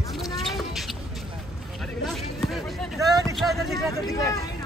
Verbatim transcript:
दिखला दिखला दिखला दिखला